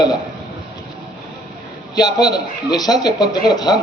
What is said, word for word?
की आपण देशाचे पंतप्रधान